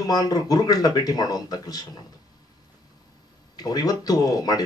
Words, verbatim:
ಮಾನರು ಗುರುಗಳನ್ನ ಭೇಟಿ ಮಾಡುವಂತ ಕೆಲಸ ಮಾಡೋದು. ಅವ್ರು ಇವತ್ತು ಮಾಡಿ